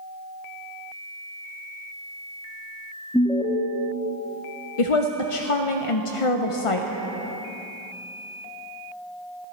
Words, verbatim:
It was a charming and terrible sight.